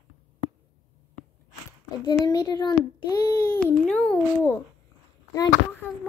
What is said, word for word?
I didn't meet it on day. No. And I don't have